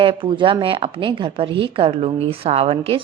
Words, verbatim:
पूजा मैं अपने घर पर ही कर लूँगी सावन के